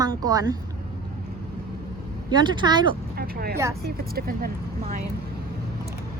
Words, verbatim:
มังกร You want to try ลูก I'll try it. Yeah, see if it's different than mine.